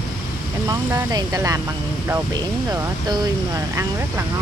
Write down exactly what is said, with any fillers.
Cái món đó đây người ta làm bằng đồ biển rồi tươi mà ăn rất là ngon.